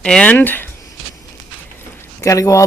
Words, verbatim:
And gotta go all